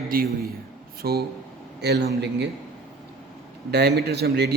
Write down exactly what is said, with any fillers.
दी हुई है, so L हम लेंगे। डायमीटर से हम रेडियस